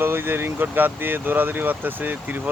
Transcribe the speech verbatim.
ওই যে রিংকট গার্ড দিয়ে দৌড়াদৌড়ি করতেছে।